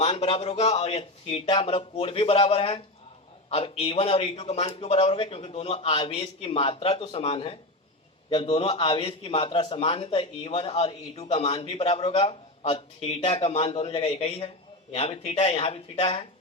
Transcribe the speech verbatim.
मान बराबर होगा और ये थीटा मतलब कोण भी बराबर है। अब ए वन और ए टू का मान क्यों बराबर होगा? क्योंकि दोनों आवेश की मात्रा तो समान है। जब दोनों आवेश की मात्रा समान है तो ए वन और ए टू का मान भी बराबर होगा और थीटा का मान दोनों जगह एक ही है। यहाँ भी थीटा है, यहाँ भी थीटा है,